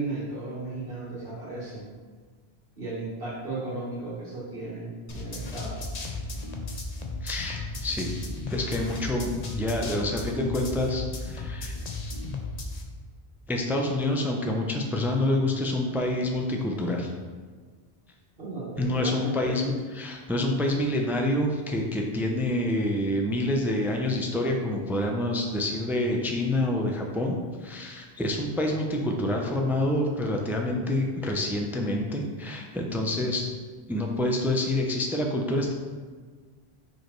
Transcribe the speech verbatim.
y todos los mexicanos desaparecen y el impacto económico que eso tiene en el Estado. Sí, es que hay mucho, ya, o sea, a fin de cuentas, Estados Unidos, aunque a muchas personas no les guste, es un país multicultural. No es un país, no es un país milenario que, que tiene miles de años de historia, como podríamos decir de China o de Japón. Es un país multicultural formado relativamente recientemente. Entonces, no puedes tú decir, existe la cultura